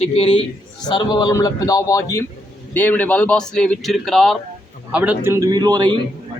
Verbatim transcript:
சர்வ வல்லமுள்ள பிதாவாகியும் தேவனுடைய வல்பாசிலே விற்றிருக்கிறார். அவிடத்திலிருந்து உள்ளோரையும்